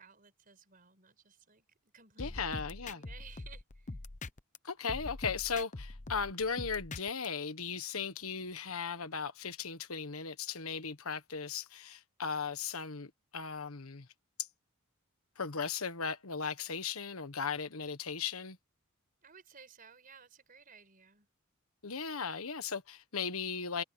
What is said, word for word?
outlets as well, not just like completely Yeah, yeah. every day. Okay, okay. So, um, during your day, do you think you have about fifteen, twenty minutes to maybe practice uh, some um, progressive re- relaxation or guided meditation? I would say so. Yeah, that's a great idea. Yeah, yeah. So maybe like